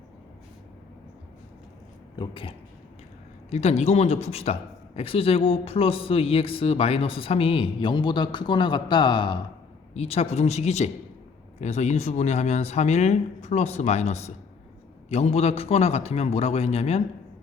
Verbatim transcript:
이렇게 일단 이거 먼저 풉시다. x제곱 플러스 이 엑스 마이너스 삼이 영보다 크거나 같다. 이 차 부등식이지. 그래서 인수분해하면 삼 일 플러스 마이너스 영보다 크거나 같으면 뭐라고 했냐면